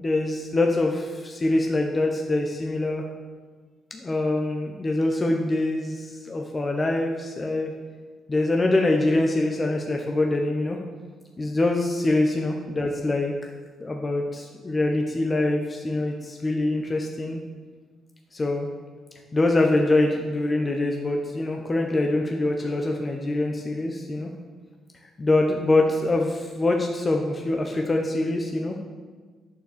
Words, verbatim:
There's lots of series like that that is similar. Um, there's also Days of Our Lives. Uh, there's another Nigerian series, honestly, I forgot the name, you know. It's those series, you know, that's like about reality lives, you know, it's really interesting. So those I've enjoyed during the days, but you know, currently I don't really watch a lot of Nigerian series, you know. But, but I've watched some few African series, you know.